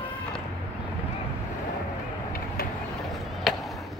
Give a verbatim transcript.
(no speech)